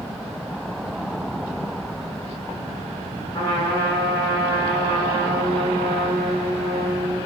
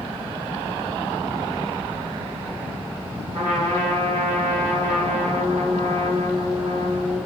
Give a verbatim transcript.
(no speech)